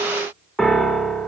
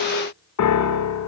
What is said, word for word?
(no speech)